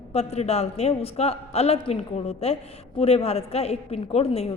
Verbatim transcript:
पत्र डालते हैं उसका अलग पिन कोड होता है, पूरे भारत का एक पिन कोड नहीं होता।